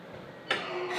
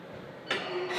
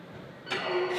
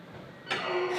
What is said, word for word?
(no speech)